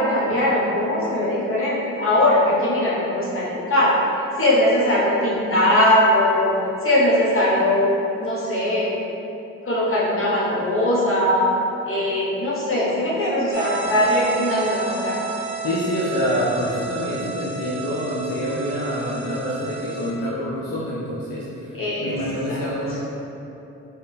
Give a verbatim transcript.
cambiar algunos se ve diferente. Ahora hay que mirar cómo está en el carro. Si es necesario pintarlo, si es necesario, no sé, colocarle una baldosa, eh, no sé, ¿sí me entiendes? O sea, darle una luz más grande. Sí, sí, o sea, con eso que me dices te entiendo, enseguida me viene a la mente la frase de que todo entra por los ojos, entonces me imagino que sea Exacto. mucho